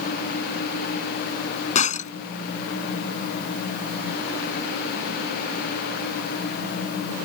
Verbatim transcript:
(no speech)